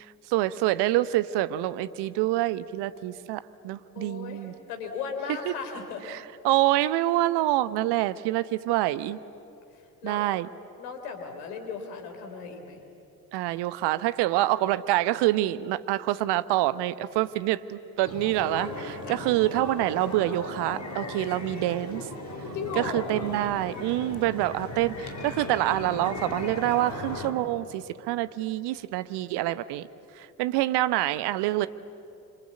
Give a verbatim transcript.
สวยสวยได้รูปสวยๆมาลงไอจีด้วยพิลาทิสอะเนาะดี โอ้ยตอนนี้อ้วนมากค่ะ โอ้ยไม่ว่าหรอกนั่นแหละพิลาทิสไหวได้ แล้วนอกจากแบบว่าเล่นโยคะเราทำอะไรอีกไหมอ่าโยคะถ้าเกิดว่าออกกำลังกายก็คือนี่นะอ่าโฆษณาต่อใน Apple Fitness ตอนนี้แหละนะก็คือถ้าวันไหนเราเบื่อโยคะโอเคเรามีแดนซ์จริงเหรอก็คือเต้นได้อืมเป็นแบบอาเต้นก็คือแต่ละอันละเราสามารถเลือกได้ว่าครึ่งชั่วโมงสี่สิบห้านาทียี่สิบนาทีอะไรแบบนี้เป็นเพลงแนวไหนอ่ะเลือกเลย